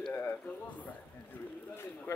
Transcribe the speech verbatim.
Yeah.